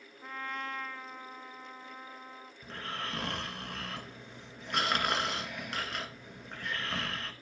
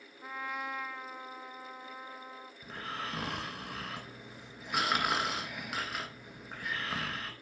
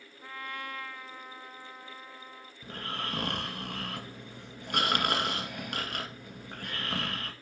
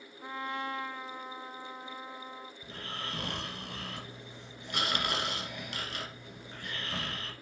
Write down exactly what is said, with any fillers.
(no speech)